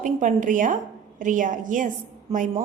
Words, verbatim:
Shopping பண்றியா Riya? Yes, my mom